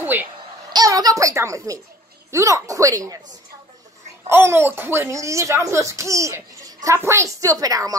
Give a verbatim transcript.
quit. Everyone, don't play dumb with me. You're not quitting this. I don't know what quitting is. I'm just scared. Stop playing stupid, Elmo.